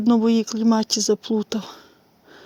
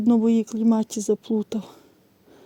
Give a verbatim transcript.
В новій кліматі заплутав.